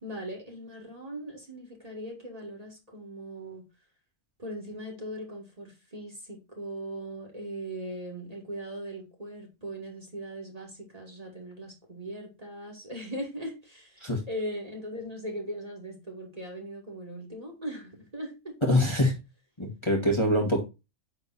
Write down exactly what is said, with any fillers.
Vale, el marrón significaría que valoras como por encima de todo el confort físico, eh, el cuidado del cuerpo y necesidades básicas, o sea, tenerlas cubiertas. Eh, entonces no sé qué piensas de esto porque ha venido como el último. Creo que eso habla un poco.